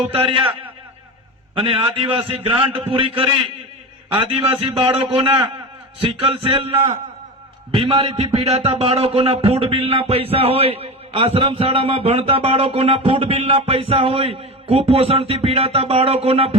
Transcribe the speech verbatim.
ઉતાર્યા અને આદિવાસી ગ્રાન્ટ પૂરી કરી આદિવાસી બાળકોના સિકલ સેલના બીમારીથી પીડાતા બાળકોના ફૂડ બિલના પૈસા હોય, આશ્રમ શાળામાં ભણતા બાળકોના ફૂડ બિલના પૈસા હોય, કુપોષણથી પીડાતા બાળકોના